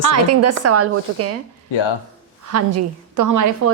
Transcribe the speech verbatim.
हाँ I think दस सवाल हो चुके हैं। या हाँ जी, तो हमारे